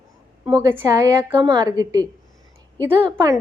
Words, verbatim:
മുഖച്ഛായയൊക്കെ മാറിക്കിട്ടി. ഇത് പണ്ട്